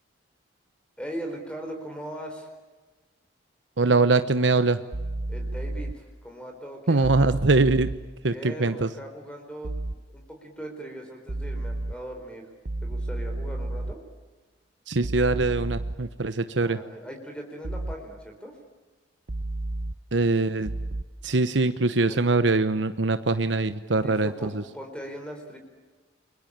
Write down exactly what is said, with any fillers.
Hey, Ricardo, ¿cómo vas? Hola, hola, ¿quién me habla? El David, ¿cómo va todo? ¿Qué? ¿Cómo vas, David? ¿Qué, qué Bien, por cuentas? acá jugando un poquito de trivias antes de irme a, a dormir. ¿Te gustaría jugar un rato? Sí, sí, dale de una, me parece chévere. Dale. Ahí tú ya tienes la página, ¿cierto? Eh, sí, sí, inclusive se me abrió ahí un- una página ahí toda rara, Listo, po- entonces. ponte ahí en la street.